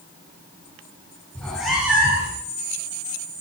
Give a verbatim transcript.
(no speech)